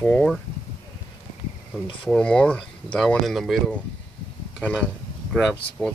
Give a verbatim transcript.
four and four more. That one in the middle kind of grabs both